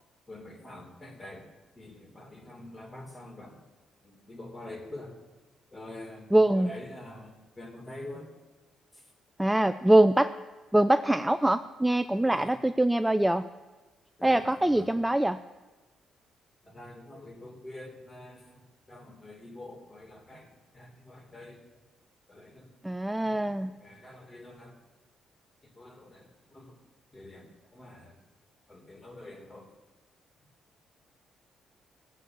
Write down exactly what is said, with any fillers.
vườn bách thảo cạnh đấy thì bạn đi thăm Lan Bác xong bạn đi bộ qua đấy cũng được. Rồi vườn đấy là gần một tay luôn. À, vườn bách vườn bách thảo hả? Nghe cũng lạ đó, tôi chưa nghe bao giờ. Đây là có cái gì trong đó vậy? Đây có cái công viên cho mọi người đi bộ với ngắm cảnh như vậy đây. À. Các bạn thấy không? Thì tôi ở đây địa điểm mà ở tiếng lâu đời rồi.